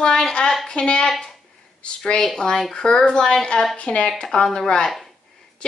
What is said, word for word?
line up, connect, straight line, curve line up, connect on the right.